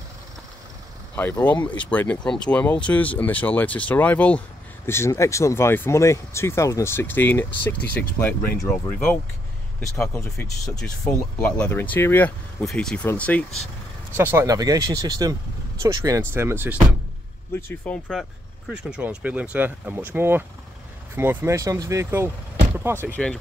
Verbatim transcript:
Hi everyone, it's Braden at Crompton Motors and this is our latest arrival. This is an excellent value for money, two thousand sixteen sixty-six plate Range Rover Evoque. This car comes with features such as full black leather interior with heated front seats, satellite navigation system, touchscreen entertainment system, Bluetooth phone prep, cruise control and speed limiter and much more. For more information on this vehicle, for part exchange